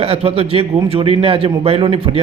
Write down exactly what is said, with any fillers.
અથવા તો જે ગુમ ચોરીને આજે મોબાઈલોની ફરિયાદ